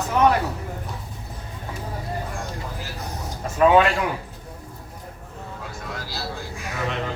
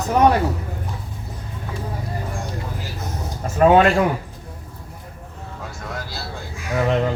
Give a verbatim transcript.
আসসালামু আলাইকুম। আসসালামু আলাইকুম। হ্যাঁ ভাই ভালো।